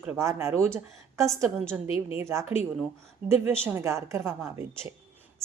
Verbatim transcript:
શુક્રવારના રોજ કષ્ટભંજન દેવને રાખડીઓનો દિવ્ય શણગાર કરવામાં આવે છે।